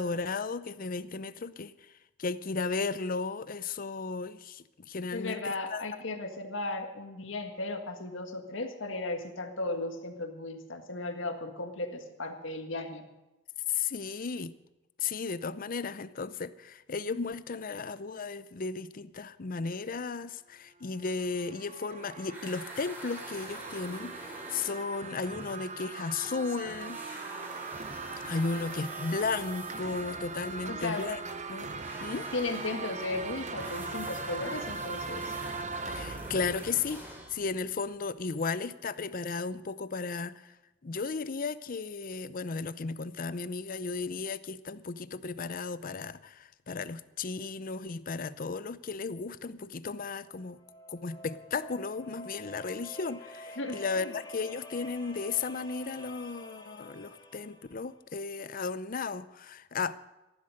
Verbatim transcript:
Dorado, que es de veinte metros, que, que hay que ir a verlo. Eso Es generalmente verdad, hay está... que reservar un día entero, casi dos o tres, para ir a visitar todos los templos budistas. Se me ha olvidado por completo esa parte del viaje. Sí, sí, de todas maneras. Entonces, ellos muestran a, a Buda de, de distintas maneras y de y en forma y, y los templos que ellos tienen son, hay uno de que es azul, hay uno que es blanco, O totalmente sea, blanco. ¿Mm? tienen templos de budistas de distintos colores, entonces. Claro que sí, sí, en el fondo igual está preparado un poco para, yo diría que, bueno, de lo que me contaba mi amiga, yo diría que está un poquito preparado para, para los chinos y para todos los que les gusta un poquito más como, como espectáculo, más bien la religión. Y la verdad que ellos tienen de esa manera los, los templos eh, adornados. Ah,